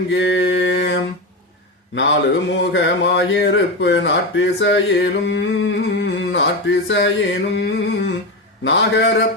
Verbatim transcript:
நாலு முகமாயிருப்பு நாற்றிசையிலும் நாற்றிசையினும் நாகர